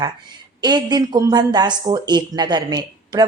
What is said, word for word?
था। एक दिन कुंभन दास को एक नगर में